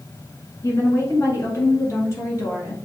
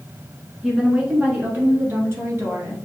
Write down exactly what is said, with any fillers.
You've been awakened by the opening of the dormitory door and